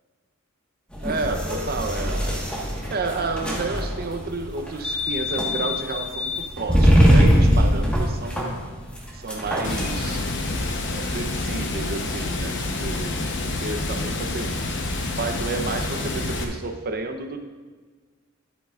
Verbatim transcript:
É, total, é. É, a Andreas tem outros, outros quinhentos, é um grau de relação muito forte. Né? Os padrões são, são mais flexíveis, assim, né? Porque também você pode ler mais você sofrendo do